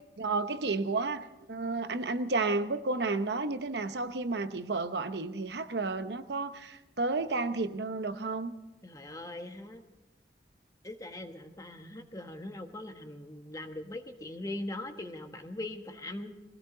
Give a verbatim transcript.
Rồi cái chuyện của ờ, anh anh chàng với cô nàng đó như thế nào, sau khi mà chị vợ gọi điện thì hát rờ nó có tới can thiệp được được không? Trời ơi ha, ý là em là ta hát rờ nó đâu có làm làm được mấy cái chuyện riêng đó, chừng nào bạn vi phạm